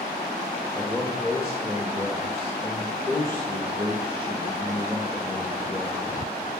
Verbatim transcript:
And one horse named Brass, and those two great sheep knew not the name of Brass.